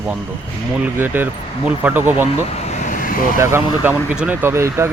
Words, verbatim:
বন্ধ, মূল গেটের মূল ফাটকও বন্ধ। তো দেখার মতো তেমন কিছু নেই, তবে এইটা